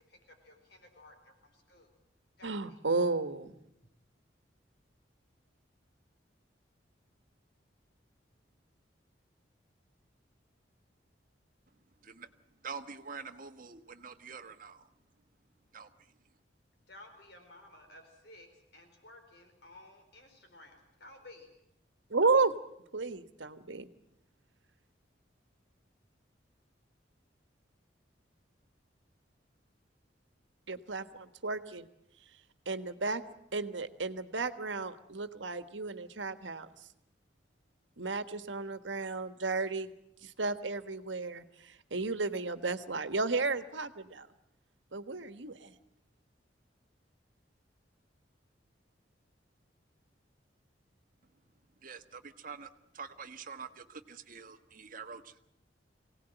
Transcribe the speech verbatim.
pick up your kindergartner from school. That would be Oh, Do not, don't be wearing a muumuu with no deodorant on. Don't be. don't be a mama of six and twerking on Instagram. Don't be. ooh, please don't be. Your platform twerking, and the back in the in the background look like you in a trap house. Mattress on the ground, dirty stuff everywhere, and you living your best life. Your hair is popping though, but where are you at? Yes, don't be trying to talk about you showing off your cooking skills and you got roaches.